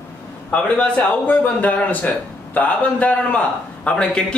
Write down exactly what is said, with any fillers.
આપણી પાસે આવું કોઈ બંધારણ છે તો આ બંધારણમાં આપણે કેટલી